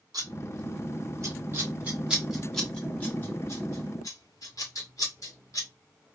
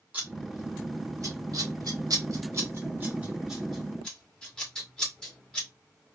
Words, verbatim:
(no speech)